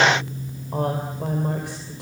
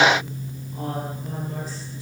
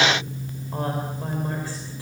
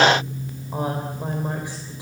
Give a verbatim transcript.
on my marks.